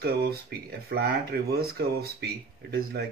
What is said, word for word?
curve of P, a flat reverse curve of P, it is like